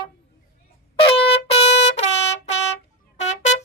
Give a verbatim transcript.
(no speech)